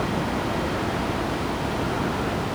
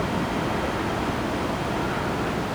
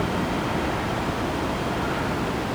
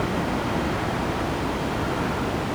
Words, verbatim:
(no speech)